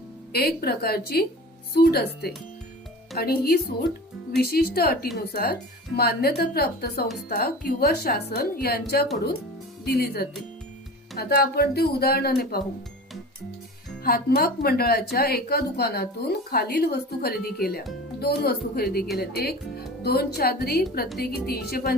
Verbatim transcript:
एक प्रकारची सूट असते आणि ही सूट विशिष्ट अटीनुसार मान्यताप्राप्त संस्था किंवा शासन यांच्याकडून दिली जाते। आता आपण ते उदाहरणाने पाहू। हातमाग मंडळाच्या एका दुकानातून खालील वस्तू खरेदी केल्या। दोन वस्तू खरेदी केल्या। एक दोन चादरी प्रत्येकी तीनशे